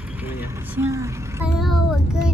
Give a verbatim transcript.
行啊。还有我哥。